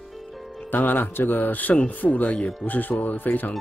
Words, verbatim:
当然了，这个胜负呢也不是说非常。